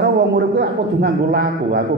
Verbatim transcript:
Wong urip kuwi aku kudu nganggo laku, aku